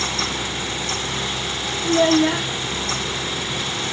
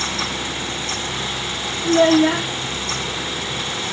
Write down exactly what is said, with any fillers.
Iya, iya.